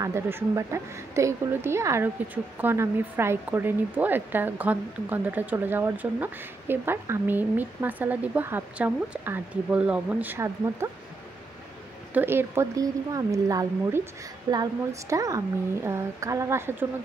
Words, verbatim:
আদা রসুন বাটা। তো এগুলো দিয়ে আরও কিছুক্ষণ আমি ফ্রাই করে নিব একটা গন্ধটা চলে যাওয়ার জন্য। এবার আমি মিট মশলা দিব হাফ চামচ আর দিব লবণ স্বাদ মতো। তো এরপর দিয়ে দিব আমি লাল মরিচ। লাল মরিচটা আমি কালার আসার জন্য